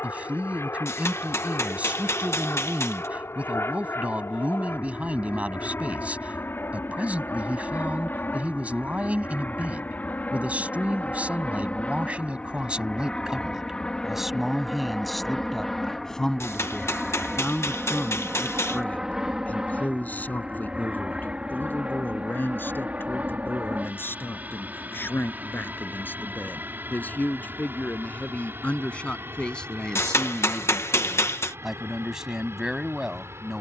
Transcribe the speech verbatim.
fleeing through empty air swifter than the wind, with a wolf dog looming behind him out of space. But presently he found that he was lying in a bed, with a stream of sunlight washing across a white coverlet. A small hand slipped up, fumbled a bit, found a crumb of whipped bread, and closed softly over it. The little boy ran a step toward the door and then stopped and shrank back against the bed. His huge figure and the heavy, undershot face that I had seen the night before, I could understand very well no